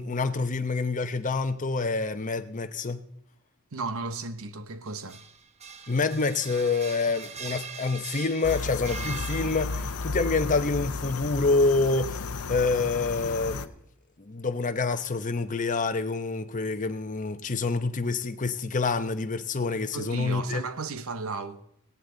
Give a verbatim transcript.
Un altro film che mi piace tanto è Mad Max. No, non l'ho sentito, che cos'è? Mad Max eh, è, una- è un film, cioè sono più film, tutti ambientati in un futuro eh, dopo una catastrofe nucleare, comunque, che, mm, ci sono tutti questi, questi clan di persone che si sono Oddio, unite. sembra quasi Fallout.